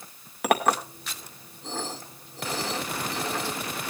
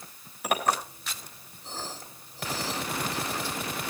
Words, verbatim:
(no speech)